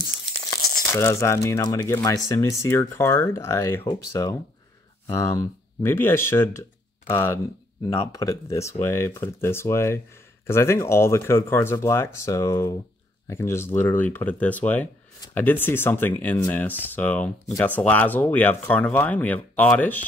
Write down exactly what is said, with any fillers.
So does that mean I'm going to get my Simisear card? I hope so. Um, maybe I should uh, not put it this way, put it this way. Because I think all the code cards are black, so I can just literally put it this way. I did see something in this. So we got Salazzle, we have Carnivine, we have Oddish,